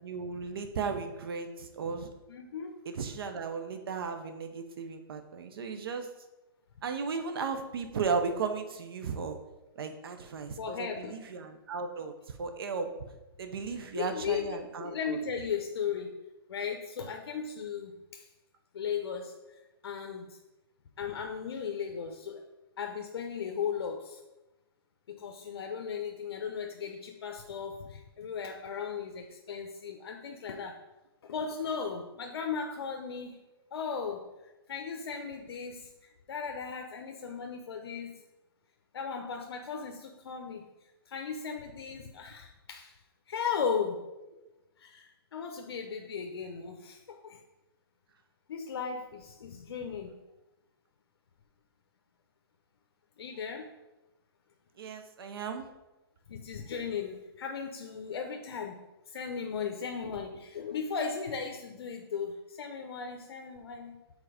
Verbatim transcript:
you will later regret, or a decision that will later have a negative impact on you. So it's just, and you will even have people that will be coming to you for like advice For because they help. believe you're an adult, for help. They believe you're See, actually an see, let me adult. tell you a story, right? So I came to Lagos, and I'm, I'm new in Lagos, so I've been spending a whole lot because you know I don't know anything. I don't know where to get the cheaper stuff. Everywhere around me is expensive and things like that. But no, my grandma called me. Oh, can you send me this? Da da da. I need some money for this. That one passed. My cousins still call me. Can you send me this? Ah, hell, I want to be a baby again. Oh. This life is, is draining. Are you there? Yes, I am. It is draining. Having to every time send me money, send me money. Before it's me that used to do it though. Send me money, send me money.